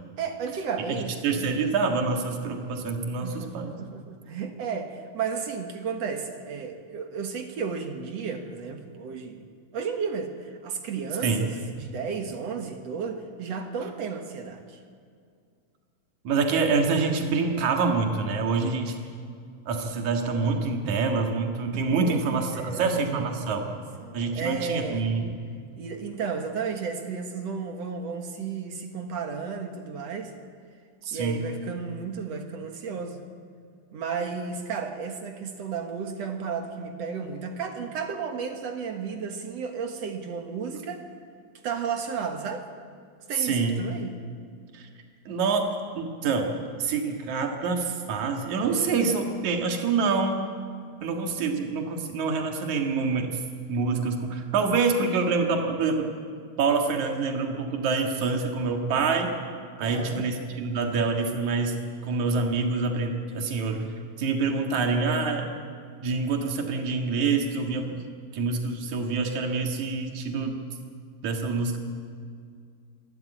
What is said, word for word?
É, A antigamente. gente terceirizava nossas preocupações para nossos pais. É, mas assim, o que acontece? É, eu, eu sei que hoje em dia, por exemplo, hoje, hoje em dia mesmo, as crianças Sim. de dez, onze, doze já estão tendo ansiedade. Mas aqui antes a gente brincava muito, né? Hoje a gente, a sociedade está muito em telas, muito, tem muita informação, acesso à informação. A gente não tinha. É, e- então, exatamente, as crianças vão, vão, vão se, se comparando e tudo mais, e aí vai ficando Sim. muito, vai ficando ansioso. Mas, cara, essa questão da música é uma parada que me pega muito. A ca- Em cada momento da minha vida, assim, eu, eu sei de uma música que tá relacionada, sabe? Você tem isso Sim. também? No, então, se cada fase. Eu não sei se eu tenho. Acho que eu não. Eu não consigo. Não, consigo, não relacionei momentos, músicas com. Talvez porque eu lembro da. Por exemplo, Paula Fernandes lembra um pouco da infância com meu pai. Aí, tipo, nesse sentido da dela ali, foi mais com meus amigos. Aprendi, assim, eu, se me perguntarem, ah, de enquanto você aprendia inglês, que, eu ouvia, que músicas você ouvia, acho que era meio esse sentido dessa música